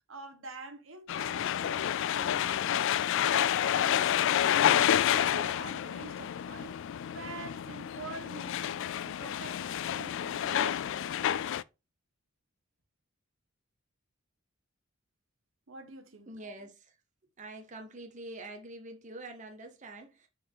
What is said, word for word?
of them if the solution is simple and relatable. When simple means what do you think? Yes, I completely agree with you and understand.